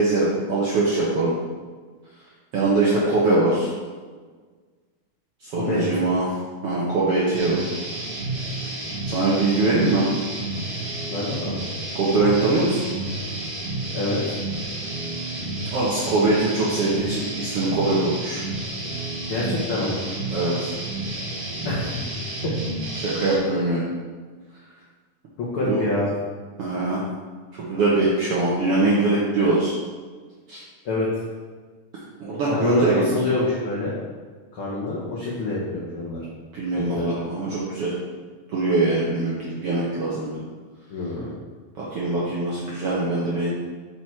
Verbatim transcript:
gezelim, alışveriş yapalım. Yanında işte Kobe var. Sobecima. Ha, Kobe eti yiyelim. Sana bir bilgi vereyim mi? Ver bakalım. Copyright tanıyor musun? Evet. Aslında Kobe eti çok sevdiği için ismini Kobe olmuş. Gerçekten mi? Evet. Şaka yapıyorum yani. Çok garip ya. Ha, çok güzel bir etmiş ama. Dünyanın en güzel et diyorlar. Evet. Oradan böyle ısılıyormuş böyle karnında. O şekilde yapıyormuş onlar. Bilmiyorum valla ama çok güzel duruyor yani. Bilmiyorum ki yemek lazım. Hı hı. Bakayım bakayım nasıl güzel mi, ben de bir